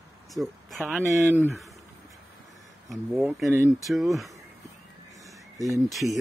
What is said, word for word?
So panning and walking into the interior.